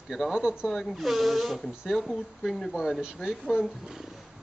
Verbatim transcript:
Gerader zeigen, die euch nach dem sehr gut bringen über eine Schrägwand.